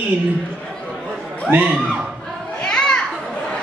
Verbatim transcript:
Men.